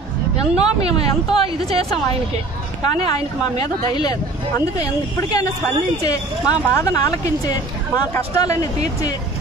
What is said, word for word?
ఎన్నో మేము ఎంతో ఇది చేసాం ఆయనకి, కానీ ఆయనకి మా మీద దయలేదు. అందుకే ఇప్పటికైనా స్పందించి మా బాధను ఆలకించి మా కష్టాలన్నీ తీర్చి